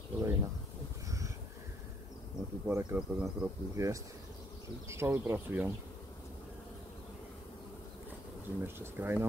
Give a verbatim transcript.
Kolejna. No tu parę kropek na kropków jest. Czyli pszczoły pracują. Widzimy jeszcze skrajną.